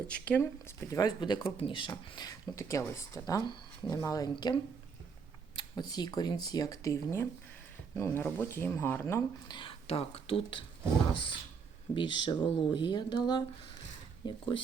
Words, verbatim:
Сподіваюсь, буде крупніше. Ну, таке листя, да? Не маленьке. Оці корінці активні. Ну, на роботі їм гарно. Так, тут у нас більше вологі я дала якось.